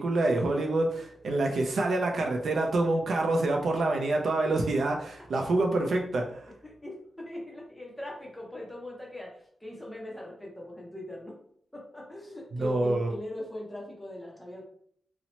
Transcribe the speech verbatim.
película de Hollywood en la que sale a la carretera, toma un carro, se va por la avenida a toda velocidad, la fuga perfecta. Y el tráfico, pues todo el mundo que, que hizo memes al respecto, pues en Twitter, ¿no? No. Que el héroe fue el tráfico de la Javier